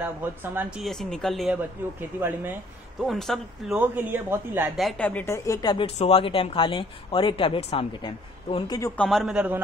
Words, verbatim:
बहुत सामान चीज ऐसी निकल रही है बच्चों खेती बाड़ी में, तो उन सब लोगों के लिए बहुत ही लाभदायक टैबलेट है। एक टैबलेट सुबह के टाइम खा लें और एक टैबलेट शाम के टाइम, तो उनके जो कमर में दर्द होना